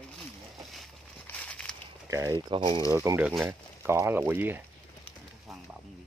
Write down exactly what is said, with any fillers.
Kệ, có hôn ngựa cũng được nè, có là quý. Phần bọng gì